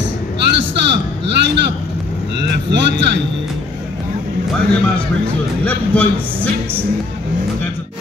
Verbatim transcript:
Alistair, line up. Left One time. Why the mass breaks? eleven point six.